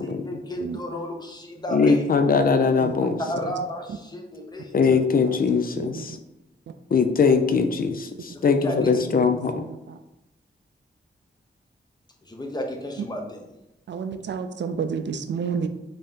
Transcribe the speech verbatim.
Thank you, Jesus. We thank you, Jesus. Thank you for the stronghold. Je veux dire à quelqu'un ce matin. I want to tell somebody this morning.